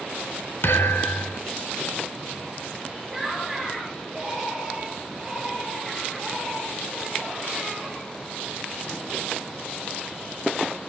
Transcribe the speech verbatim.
(no speech)